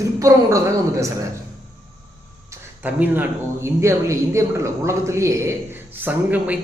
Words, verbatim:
திருப்பரங்குன்றதுனால வந்து பேசுகிறார். தமிழ்நாடு இந்தியாவிலேயே, இந்தியா மட்டும் இல்லை, உலகத்திலேயே சங்கம் வைத்த